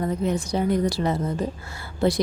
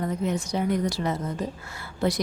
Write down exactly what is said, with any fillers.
അതൊക്കെ വിചാരിച്ചിട്ടാണ് ഇരുന്നിട്ടുണ്ടായിരുന്നത്. പക്ഷേ